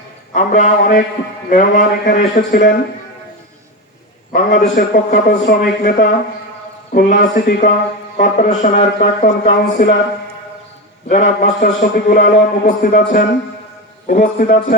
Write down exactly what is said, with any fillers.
আমরা অনেক মেহমান এখানে এসেছিলেন। বাংলাদেশের প্রখ্যাত শ্রমিক নেতা, খুলনা সিটি কর্পোরেশনের প্রাক্তন কাউন্সিলর জনাব মাস্টার শফিকুল আলম উপস্থিত আছেন উপস্থিত আছেন